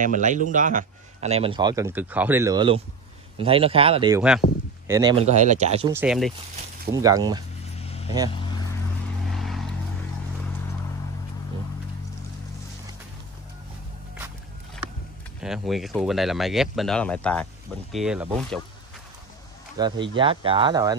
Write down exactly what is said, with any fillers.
em mình lấy luống đó ha, anh em mình khỏi cần cực khổ để lựa luôn. Mình thấy nó khá là đều ha, thì anh em mình có thể là chạy xuống xem đi, cũng gần mà ha. À, nguyên cái khu bên đây là mai ghép, bên đó là mai tàn, bên kia là bốn chục. Rồi thì giá cả rồi anh